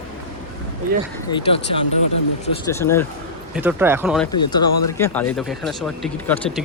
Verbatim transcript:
এই যে এইটা হচ্ছে আন্ডারওয়াটার মেট্রো স্টেশনের ভেতরটা, এখন অনেকটা যেতে হবে আমাদেরকে। আর এই দেখো এখানে সবাই টিকিট কাটছে।